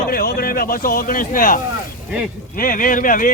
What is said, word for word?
ઓગણીસ રૂપિયા બસો ઓગણીસ રૂપિયા વીસ રૂપિયા